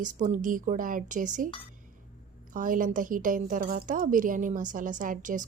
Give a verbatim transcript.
Spoon గీ కూడా add చేసి oil అంతా హీట్ అయిన తర్వాత బిర్యానీ మసాలాస్ యాడ్ చేసుకుంటాం.